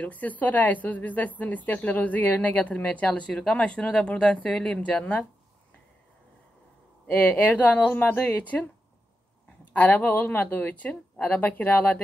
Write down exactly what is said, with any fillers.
Siz soruyorsunuz, biz de sizin isteklerinizi yerine getirmeye çalışıyoruz. Ama şunu da buradan söyleyeyim canlar. Ee, Erdoğan olmadığı için, araba olmadığı için, araba kiraladığı